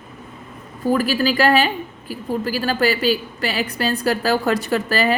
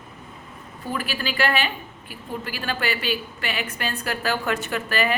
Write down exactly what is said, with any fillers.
food कितने का है, फूड पे कितना पे, पे, पे एक्सपेंस करता है, वो खर्च करता है